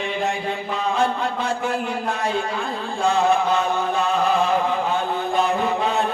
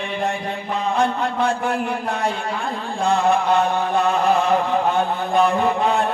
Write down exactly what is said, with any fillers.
রহমান মদিনায় আল্লাহ আল্লাহ আল্লাহ